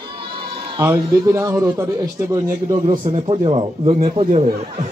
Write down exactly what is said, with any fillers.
Ale kdyby náhodou tady ještě byl někdo, kdo se nepodělal, nepodělil,